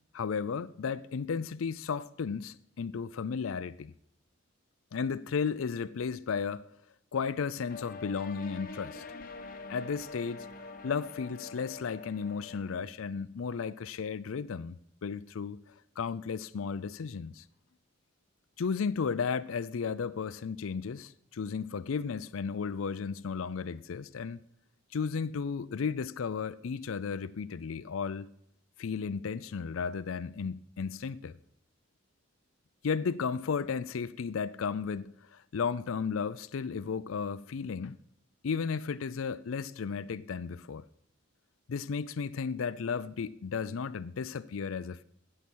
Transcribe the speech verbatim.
However, that intensity softens into familiarity, and the thrill is replaced by a quieter sense of belonging and trust. At this stage, love feels less like an emotional rush and more like a shared rhythm built through countless small decisions. Choosing to adapt as the other person changes, choosing forgiveness when old versions no longer exist, and choosing to rediscover each other repeatedly all feel intentional rather than in- instinctive. Yet the comfort and safety that come with long term love still evoke a feeling, even if it is a less dramatic than before. This makes me think that love de- does not disappear as a